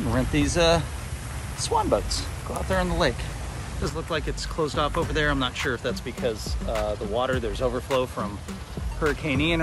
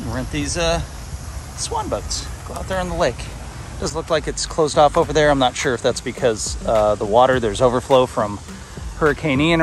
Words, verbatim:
rent these uh, swan boats. Go out there on the lake. Does look like it's closed off over there. I'm not sure if that's because uh, the water, there's overflow from Hurricane Ian